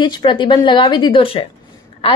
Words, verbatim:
જ પ્રતિબંધ લગાવી દીધો છે. આ